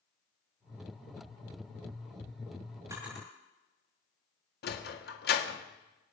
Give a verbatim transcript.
(no speech)